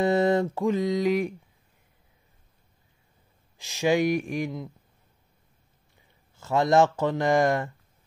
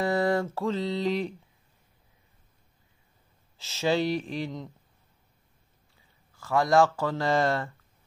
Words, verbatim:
كل شيء خلقنا